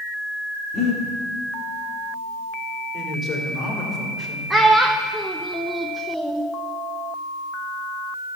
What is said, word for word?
in its economic function. I actually need to.